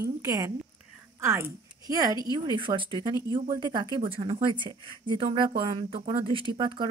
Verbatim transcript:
can I, here you refers to, এখানে you বলতে কাকে বোঝানো হয়েছে, যে তোমরা তো কোনো দৃষ্টিপাত করো